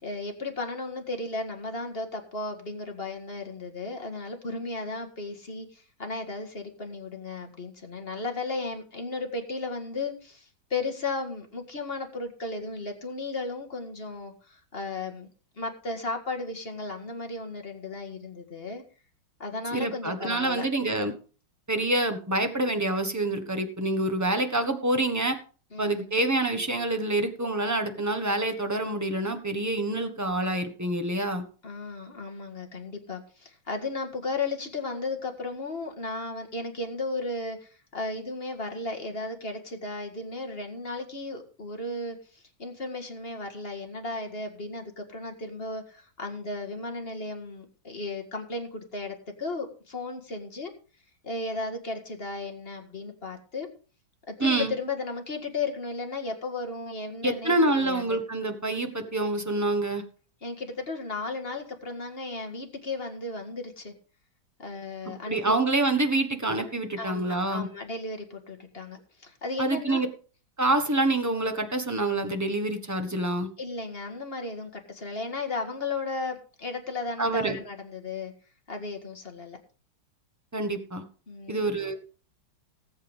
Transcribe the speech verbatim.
அ எப்படி பண்ணணும்னு தெரியல. நம்ம தான் ஏதோ தப்போ அப்படிங்கிற பயம் தான் இருந்தது. அதனால பொறுமையா தான் பேசி, "ஆனா ஏதாவது சரி பண்ணி விடுங்க" அப்படின்னு சொன்னேன். நல்ல வேளை என் இன்னொரு பெட்டியில வந்து பெருசா ம், முக்கியமான பொருட்கள் எதுவும் இல்ல. துணிகளும் கொஞ்சம் அ மத்த சாப்பாடு விஷயங்கள் அந்த மாரி ஒன்று, ரெண்டு தான் இருந்தது. அதனால சிறப்பு. கொஞ்சம் அதனால பரவால்ல. வந்து நீங்க பெரிய பயப்பட வேண்டிய அவசியம் இருந்திருக்காது. இப்ப நீங்க ஒரு வேலைக்காக போறீங்க. இப்ப அதுக்கு ம். தேவையான விஷயங்கள் இதுல இருக்கு. உங்களால அடுத்த நாள் வேலைய தொடர முடியலன்னா, பெரிய இன்னலுக்கு ஆளாயிருப்பீங்க இல்லையா? ஆ ஆமாங்க. கண்டிப்பா. அது நான் புகார் அளிச்சுட்டு வந்ததுக்கப்புறமும், நான் வந் எனக்கு எந்த ஒரு அ இதுவுமே வரல. ஏதாவது கிடைச்சதா இதுன்னு ரெண்டு நாளைக்கு ஒரு இன்ஃபர்மேஷனுமே வரல. என்னடா இது அப்படின்னு அதுக்கப்புறம் நான் திரும்ப அந்த விமான நிலையம் எ கம்ப்ளைண்ட் குடுத்த இடத்துக்கு ஃபோன் செஞ்சு, எ ஏதாவது கிடைச்சதா என்ன அப்படின்னு பார்த்து, அ திரும்ப ம். திரும்ப அத நம்ம கேட்டுட்டே இருக்கணும். இல்லன்னா எப்ப வரும் என்னன்னே எத்தன நாள்ல தெரியாது. உங்களுக்கு அந்த பைய பத்தி அவங்க சொன்னாங்க? எனக்கு கிட்டத்தட்ட ஒரு நாலு நாளைக்கு அப்புறம் தாங்க என் வீட்டுக்கே வந்து வந்துருச்சு. அ அப்படி அனுப்பி அவங்களே வந்து வீட்டுக்கு அனுப்பி ஆமா, விட்டுட்டாங்களா? ஆமா. டெலிவரி போட்டு விட்டுட்டாங்க. அது அதுக்கு என்னன்னா நீங்க காசுலாம் நீங்க உங்கள கட்ட சொன்னாங்களா? அந்த டெலிவரி சார்ஜ்லாம்? இல்லைங்க. அந்த மாரி எதுவும் கட்ட சொல்லல. ஏன்னா இது அவங்களோட இடத்துல தானே தவறு. தவறு நடந்தது. அது எதுவும் சொல்லல. கண்டிப்பா. இது ம். ஒரு